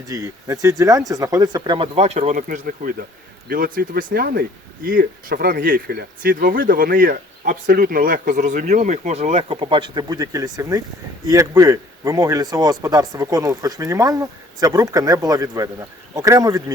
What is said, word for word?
дії. На цій ділянці знаходиться прямо два червонокнижних види. Білоцвіт весняний і шафран Гейфеля. Ці два види, вони є абсолютно легко зрозумілими, їх може легко побачити будь-який лісівник. І якби вимоги лісового господарства виконували хоч мінімально, ця обрубка не була відведена. Окремо від